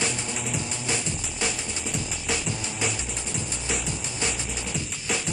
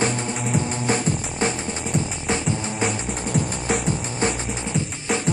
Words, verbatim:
(no speech)